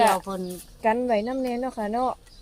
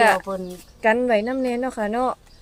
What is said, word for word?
เดี๋ยวเพิ่นกันไว้น้ำแน่เนาะค่ะเนาะ